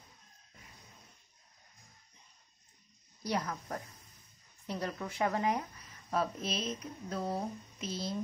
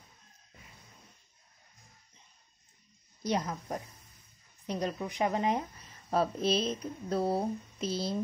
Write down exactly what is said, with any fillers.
यहाँ पर single crochet बनाया। अब एक दो तीन